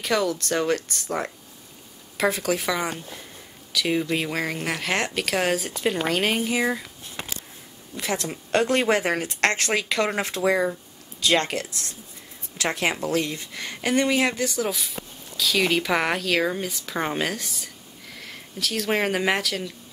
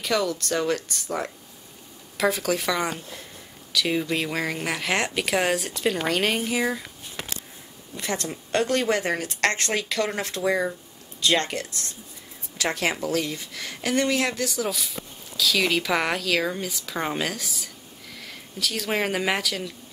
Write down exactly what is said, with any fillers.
cold, so it's like perfectly fine to be wearing that hat because it's been raining here. We've had some ugly weather and it's actually cold enough to wear jackets, which I can't believe. And then we have this little cutie pie here, Miss Promise, and she's wearing the matching